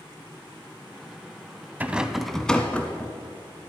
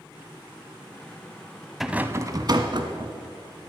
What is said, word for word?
(no speech)